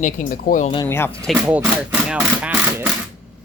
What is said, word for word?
nicking the coil, and then we have to take the whole entire thing out and patch it.